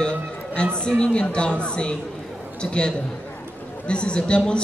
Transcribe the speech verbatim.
and singing and dancing together. This is a demonstration.